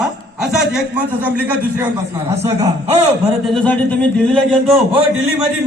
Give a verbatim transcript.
असाच एक माणूस जमली का दुसऱ्यावर बसणार असं का? हो. बरं त्याच्यासाठी तुम्ही दिल्लीला गेलतो? हो, दिल्ली मध्ये